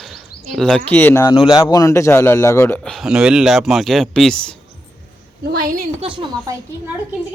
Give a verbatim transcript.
Lucky నా నువ్వు లేపని ఉంటే చాలు అది లగడు. నువ్వు వెళ్ళి లేప మాకే పీస్. నువ్వు అయినా ఎందుకు వచ్చినావు మా పైకి?